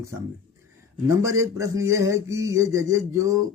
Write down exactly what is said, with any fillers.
Exam में। Number एक प्रश्न ये है कि ये जजेज जो